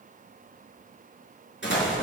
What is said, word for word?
(no speech)